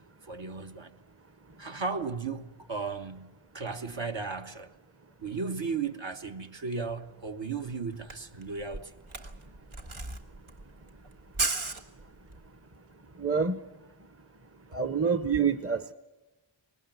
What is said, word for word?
for the husband. H- How would you um, classify that action? Will you view it as a betrayal or will you view it as loyalty? Well, I will not view it as